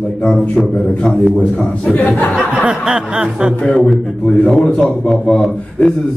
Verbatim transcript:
like Donald Trump at a Kanye West concert. So bear with me, please. I want to talk about, uh, this is